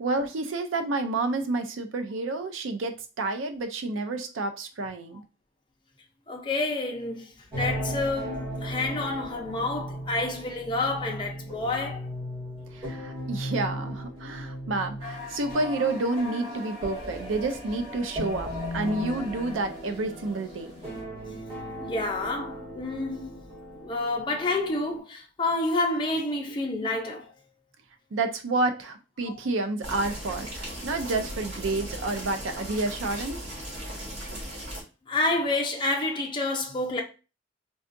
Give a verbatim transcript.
Well, he says that my mom is my superhero. She gets tired, but she never stops trying. Okay, that's a hand on her mouth, eyes filling up, and that's boy. Yeah, ma'am. Superhero don't need to be perfect. They just need to show up. And you do that every single day. Yeah. Mm, uh, but thank you. Uh, you have made me feel lighter. That's what P T Ms are for. Not just for grades or but reassurance. I wish every teacher spoke like